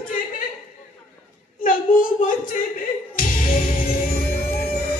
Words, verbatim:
Namo Buddhaya.